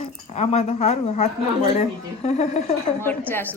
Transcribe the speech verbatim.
આમાં તો સારું હાથ ન પડે.